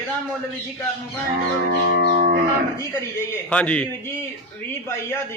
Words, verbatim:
ਇਹਦਾ ਮੁੱਲ ਵੀ ਜੀ ਕਰਨ ਨੂੰ ਭਾਵੇਂ ਚਲੋ ਵੀ ਜੀ ਜਿੰਨਾ ਮਰਜ਼ੀ ਕਰੀ ਜਾਈਏ ਹਾਂਜੀ ਵੀ ਜੀ ਵੀਹ ਬਾਈ ਹਜ਼ਾਰ